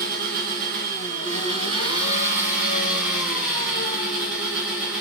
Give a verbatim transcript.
(no speech)